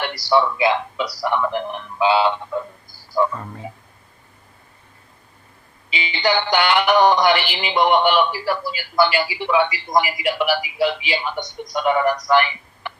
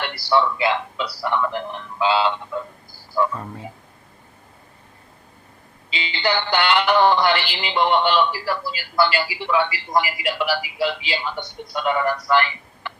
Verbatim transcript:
di sorga bersama dengan Bapa di sorga. Amin. Kita tahu hari ini bahwa kalau kita punya Tuhan yang hidup, berarti Tuhan yang tidak pernah tinggal diam atas hidup saudara dan saya.